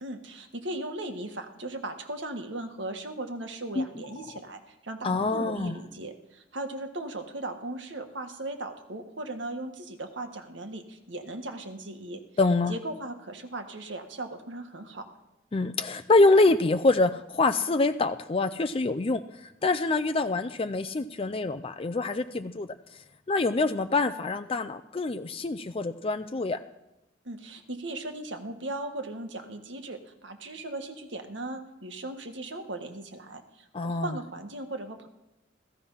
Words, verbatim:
嗯，你可以用类比法，就是把抽象理论和生活中的事物呀联系起来，让大脑更容易理哦，解。还有就是动手推导公式、画思维导图，或者呢用自己的话讲原理，也能加深记忆。懂了。结构化、可视化知识呀，效果通常很好。嗯，那用类比或者画思维导图啊，确实有用。但是呢，遇到完全没兴趣的内容吧，有时候还是记不住的。那有没有什么办法让大脑更有兴趣或者专注呀？嗯，你可以设定小目标，或者用奖励机制，把知识和兴趣点呢与生实际生活联系起来。换个哦，环境或者和朋